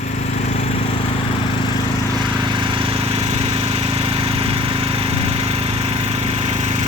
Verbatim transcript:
(no speech)